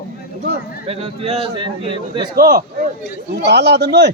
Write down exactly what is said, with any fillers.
Penalty yan. Let's go. Tala doon, Noy.